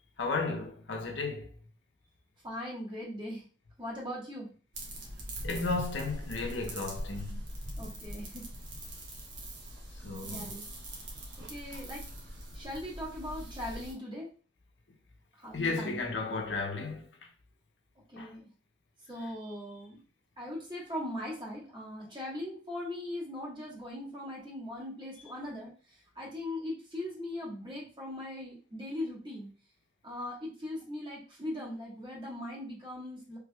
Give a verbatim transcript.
How are you? How's your day? Fine, great day. What about you? Exhausting, really exhausting. Okay. So, Yeah. Okay, like, shall we talk about traveling today? How do you yes, we find can it? talk about traveling. Okay. So, I would say from my side, uh, traveling for me is not just going from, I think, one place to another. I think it feels me a break from my daily routine. Uh, it feels me like freedom, like where the mind becomes